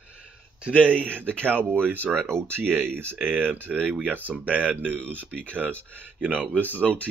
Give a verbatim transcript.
Today, the Cowboys are at O T As, and today we got some bad news because, you know, this is O T